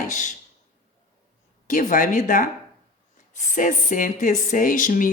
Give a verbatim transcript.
que vai me dar sessenta e seis mil